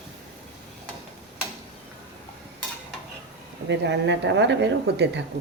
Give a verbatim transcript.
এবার রান্নাটা আমার এবার হতে থাকুক।